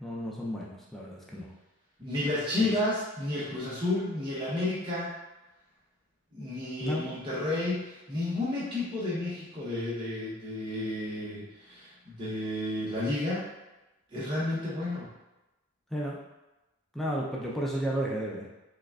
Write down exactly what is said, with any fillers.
No, no son buenos, la verdad es que no. Ni las Chivas, ni el Cruz Azul, ni el América, ni no. el Monterrey, ningún equipo de México de, de, de, de la liga es realmente bueno. Eh, no, no, yo por eso ya lo dejé de ver.